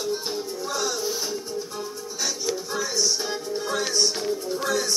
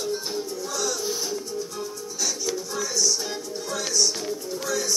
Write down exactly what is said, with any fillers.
Press, press, press.